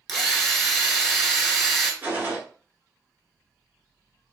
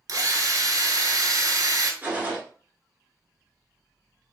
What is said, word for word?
(no speech)